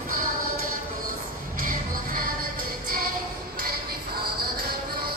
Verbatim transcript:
(no speech)